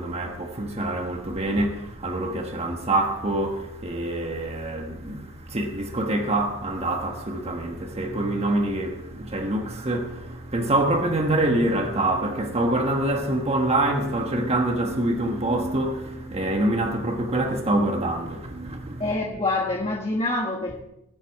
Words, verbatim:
secondo me può funzionare molto bene, a loro piacerà un sacco e sì, discoteca andata assolutamente. Se poi mi nomini che c'è il Lux, pensavo proprio di andare lì in realtà, perché stavo guardando adesso un po' online, stavo cercando già subito un posto e hai nominato proprio quella che stavo guardando. Eh guarda, immaginavo che